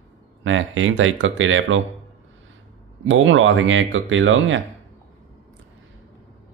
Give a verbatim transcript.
Nè, hiển thị cực kỳ đẹp luôn. Bốn loa thì nghe cực kỳ lớn nha.